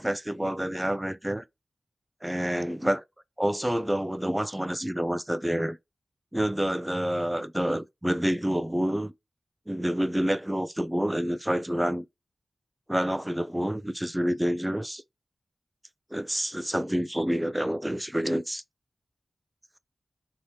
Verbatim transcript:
festival that they have right there. And but also the the ones I want to see the ones that they're you know the the the when they do a bull, when they, when they let go of the bull and they try to run run off with the bull, which is really dangerous. That's that's something for me that I want to experience.